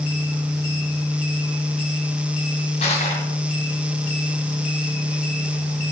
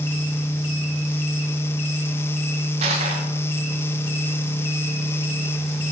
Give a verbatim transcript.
(no speech)